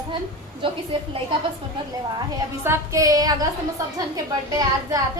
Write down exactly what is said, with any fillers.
जो कि सिर्फ लड़का बस पर लेवा है। अभी सबके अगस्त में सब जन के बर्थडे आज जाते